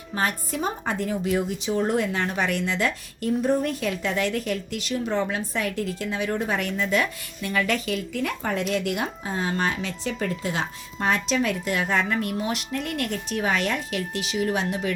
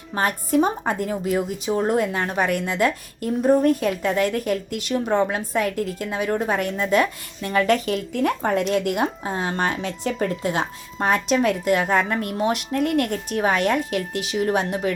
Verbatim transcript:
Maximum അതിനെ ഉപയോഗിച്ചോളൂ എന്നാണ് പറയുന്നത്. ഇംപ്രൂവിങ് ഹെൽത്ത്, അതായത് ഹെൽത്ത് ഇഷ്യൂവും പ്രോബ്ലംസ് ആയിട്ട് ഇരിക്കുന്നവരോട് പറയുന്നത് നിങ്ങളുടെ ഹെൽത്തിനെ വളരെയധികം മെച്ചപ്പെടുത്തുക, മാറ്റം വരുത്തുക. കാരണം ഇമോഷണലി നെഗറ്റീവ് ആയാൽ ഹെൽത്ത് ഇഷ്യൂവിൽ വന്നു